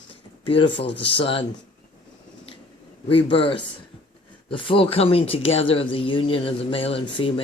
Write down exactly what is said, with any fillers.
Beautiful, the sun. Rebirth. The full coming together of the union of the male and female.